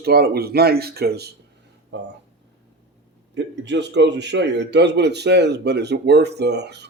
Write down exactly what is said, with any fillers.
thought it was nice because uh, it, it just goes to show you, it does what it says, but is it worth the